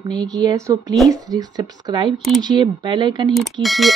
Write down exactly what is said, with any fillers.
नहीं किया है सो प्लीज़ सब्सक्राइब कीजिए, बेल आइकन हिट कीजिए